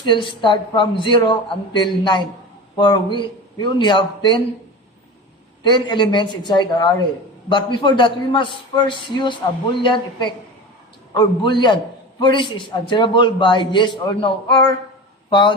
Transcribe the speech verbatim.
still start from zero until nine. For we, we only have ten, ten elements inside our array. But before that, we must first use a Boolean effect or Boolean. For this is answerable by yes or no or found